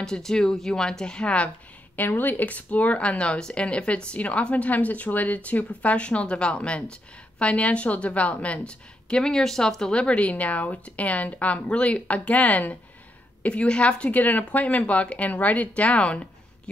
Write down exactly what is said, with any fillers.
to do, you want to have, and really explore on those. And if it's, you know, oftentimes it's related to professional development, financial development, giving yourself the liberty now, and um, really, again, if you have to get an appointment book and write it down,